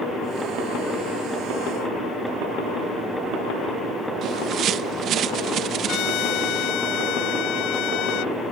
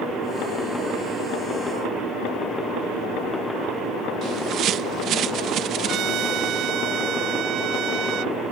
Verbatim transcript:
(no speech)